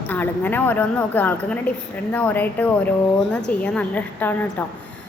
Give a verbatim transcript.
ആളിങ്ങനെ ഓരോന്ന് നോക്കുക, ആൾക്കിങ്ങനെ ഡിഫറെൻ്റ് ഓരോയിട്ട് ഓരോന്ന് ചെയ്യാൻ നല്ല ഇഷ്ടമാണ് കേട്ടോ.